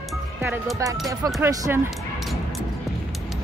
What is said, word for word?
Gotta go back there for Christian.